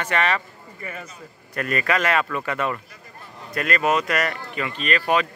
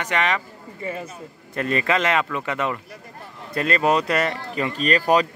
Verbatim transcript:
कहाँ से आए आप? गया से। चलिए कल है आप लोग का दौड़, चलिए बहुत है, क्योंकि ये फौज